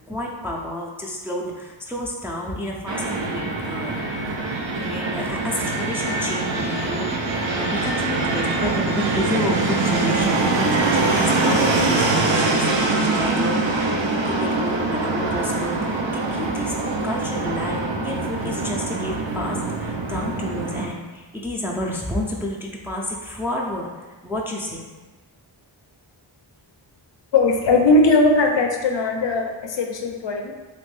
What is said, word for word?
quite power to slow slow us down in a fast moving world. And as the generation change, we continue to develop the vision of good generation. Culture alive, yet food is just a gift passed down to us, and it is our responsibility to pass it forward. What you say? Oh, I think you have catched another essential point.